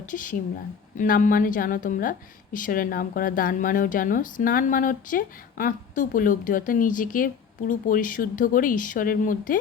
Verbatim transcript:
হচ্ছে সিমরান। নাম মানে জানো তোমরা, ঈশ্বরের নাম করা। দান মানেও জানো। স্নান মানে হচ্ছে আত্ম উপলব্ধি, অর্থাৎ নিজেকে পুরো পরিশুদ্ধ করে ঈশ্বরের মধ্যে